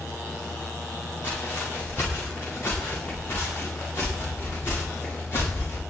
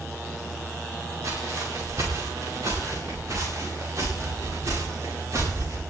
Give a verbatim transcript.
(no speech)